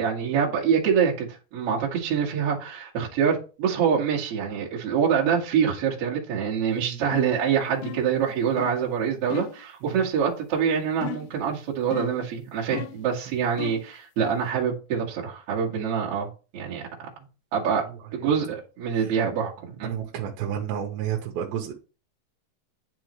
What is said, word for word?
يعني يا بق- يا كده يا كده، ما اعتقدش ان فيها اختيار. بص هو ماشي يعني في الوضع ده في اختيار تالت، يعني ان مش سهل اي حد كده يروح يقول انا عايز ابقى رئيس دولة، وفي نفس الوقت طبيعي ان انا ممكن ارفض الوضع اللي انا فيه، انا فاهم، بس يعني لا انا حابب كده بصراحة، حابب ان انا اه يعني ابقى ايوه ايوه. جزء من اللي بي- بيحكم. انا ممكن اتمنى امنية تبقى جزء